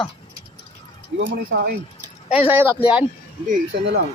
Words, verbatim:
Iwan mo na yung sa akin. Eh, sa'yo tatlo yan? Hindi, isa na lang.